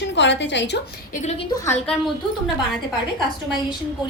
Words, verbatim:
করাতে চাইছো এগুলো কিন্তু হালকার মধ্যেও তোমরা বানাতে পারবে, কাস্টমাইজেশন